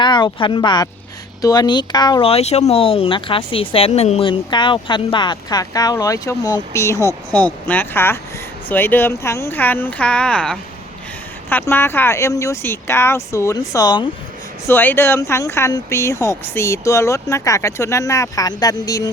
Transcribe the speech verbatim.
เก้าพัน บาทตัวนี้เก้าร้อยชั่วโมงนะคะ สี่แสนหนึ่งหมื่นเก้าพัน บาทค่ะเก้าร้อยชั่วโมงปีหกหกนะคะสวยเดิมทั้งคันค่ะถัดมาค่ะ เอ็ม ยู สี่เก้าศูนย์สอง สวยเดิมทั้งคันปีหกสี่ตัวรถหน้ากากกันชนด้านหน้าผานดันดิน